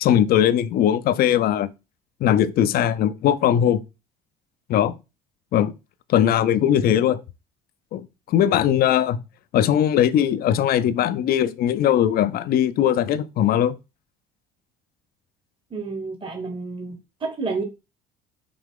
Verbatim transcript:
xong mình tới đây mình uống cà phê và làm việc từ xa, làm work from home đó. Và tuần nào mình cũng như thế luôn. Không biết bạn ờ, ở trong đấy thì ở trong này thì bạn đi được những đâu rồi, cả bạn đi tour dài nhất khoảng bao lâu? Ừm, tại mình thích là